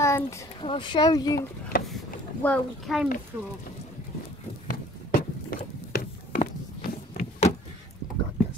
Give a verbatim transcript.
And I'll show you where we came from.